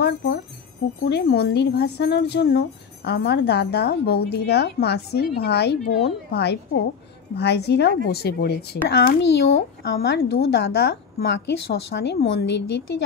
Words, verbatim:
তারপর পুকুরে মন্দির ভাসানোর জন্য আমার দাদা, বৌদিরা, মাসি, ভাই, বোন, ভাইপো, ভাইজিরাও বসে পড়েছে। আমিও আমার দু দাদা মাকে শ্মশানে মন্দির দিতে